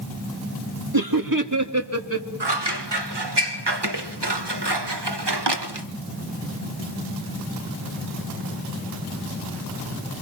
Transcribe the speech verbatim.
(no speech)